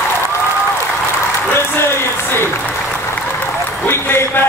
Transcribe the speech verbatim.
Resiliency. We came back.